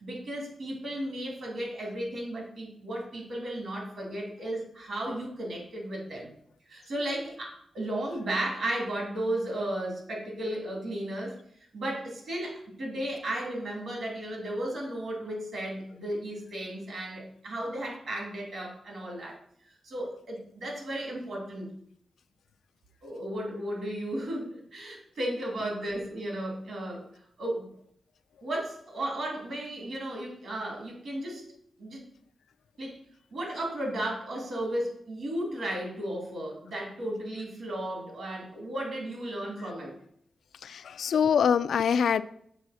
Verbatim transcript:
because people may forget everything, but pe- what people will not forget is how you connected with them. So like uh, long back I got those uh, spectacle uh, cleaners, but still today I remember that, you know, there was a note which said the, these things and how they had packed it up and all that. So it, that's very important. What what do you think about this, you know? uh, oh, what's, or, or maybe, you know, you uh, you can just just like, what a product or service you tried to offer that totally flopped, and what did you learn from it? So um, I had